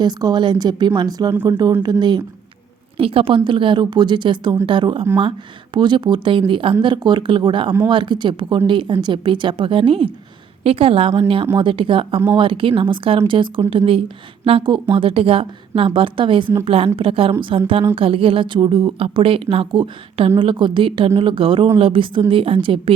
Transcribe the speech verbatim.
చేసుకోవాలి అని చెప్పి మనసులో అనుకుంటూ ఉంటుంది. ఇక పంతులు గారు పూజ చేస్తూ ఉంటారు. అమ్మ పూజ పూర్తయింది, అందరి కోరికలు కూడా అమ్మవారికి చెప్పుకోండి అని చెప్పి చెప్పగానే ఇక లావణ్య మొదటిగా అమ్మవారికి నమస్కారం చేసుకుంటుంది. నాకు మొదటిగా నా భర్త వేసిన ప్లాన్ ప్రకారం సంతానం కలిగేలా చూడు, అప్పుడే నాకు టన్నుల కొద్దీ టన్నుల గౌరవం లభిస్తుంది అని చెప్పి